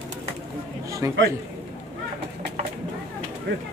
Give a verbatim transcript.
Snyggt.